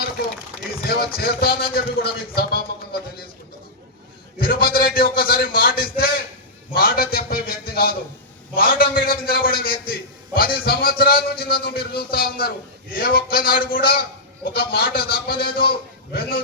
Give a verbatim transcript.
ఈ సేవ చేస్తానని చెప్పి కూడా మీకు సభాముఖంగా తెలియజేసుకుంటున్నాను. తిరుపతి రెడ్డి ఒక్కసారి మాట ఇస్తే మాట తెప్పే వ్యక్తి కాదు, మాట మీద నిలబడే వ్యక్తి. పది సంవత్సరాల నుంచి నన్ను మీరు చూస్తా ఉన్నారు, ఏ ఒక్కనాడు కూడా ఒక మాట తప్పలేదు. వెన్ను